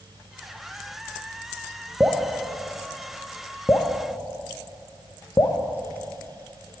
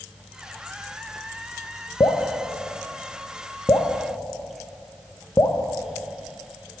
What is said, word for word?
(no speech)